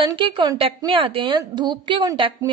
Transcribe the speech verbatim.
सन के कांटेक्ट में आते हैं, धूप के कांटेक्ट में